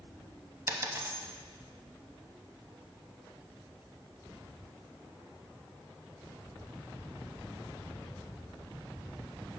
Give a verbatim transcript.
(no speech)